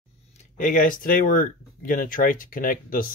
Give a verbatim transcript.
Hey guys, today we're gonna try to connect the